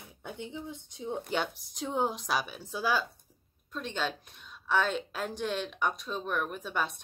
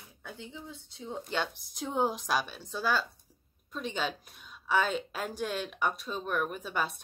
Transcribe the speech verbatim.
I think it was two, yep, two oh seven. So that's pretty good. I ended October with the best